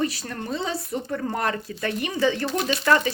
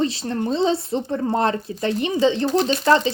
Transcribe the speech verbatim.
Обичне мило з супермаркета. Їм його достатньо